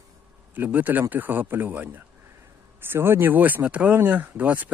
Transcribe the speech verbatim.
любителям тихого полювання. Сьогодні восьме травня двадцять